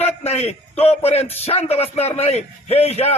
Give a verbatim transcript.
नाही तोपर्यंत शांत बसणार नाही हे ह्या